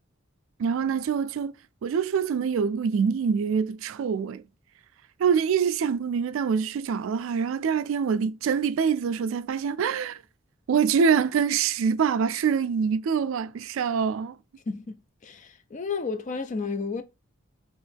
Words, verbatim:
然后呢，就就我就说怎么有一股隐隐约约的臭味，然后我就一直想不明白，但我就睡着了哈。然后第二天我理整理被子的时候才发现，我居然跟屎粑粑睡了一个晚上。那我突然想到一个，我